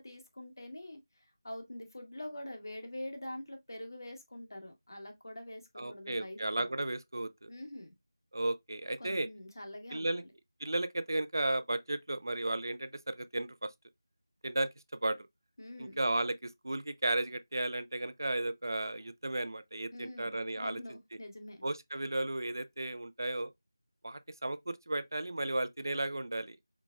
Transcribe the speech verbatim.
తీసుకుంటేనే అవుతుంది. ఫుడ్‌లో గూడా వేడి వేడి దాంట్లో పెరుగు వేసుకుంటారు. అలా కూడా వేసుకోకూడదు ఓకే. ఓకే. అలా రైస్‌లో. కూడా వేసుకోవద్దు. హుహు. ఓకే. అయితే కొంచెం చల్లగే ఉండాలి. పిల్లలకి పిల్లలకైతే గనుక బడ్జెట్‌లో మరి వాళ్ళేంటంటే సరిగ్గా తినరు ఫస్ట్. తినడానికి ఇష్టపడరు. హ్మ్. ఇంకా వాళ్ళకి స్కూల్‌కి క్యారేజ్ కట్టేయాలంటే గనుక ఇదొక యుద్ధమే అన్నమాట. ఏది హ్మ్. తింటారని అవును. ఆలోచించి, నిజమే. పోషక విలువలు ఏదైతే ఉంటాయో వాటిని సమకూర్చి పెట్టాలి. మళ్ళీ వాళ్ళు తినేలాగా ఉండాలి.